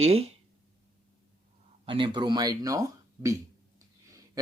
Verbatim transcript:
એ અને બ્રોમાઇડનો બી.